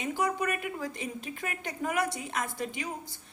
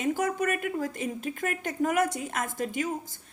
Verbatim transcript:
incorporated with intricate technology as the Dukes